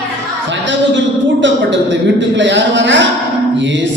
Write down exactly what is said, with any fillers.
கதவுகள் பூட்டப்பட்டிருந்த வீட்டுக்குள்ள யார் வரா? இயேசு